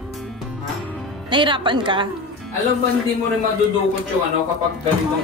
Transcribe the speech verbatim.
Ha? Nahirapan ka? Alam ba, hindi mo rin madudukot yung ano kapag ganito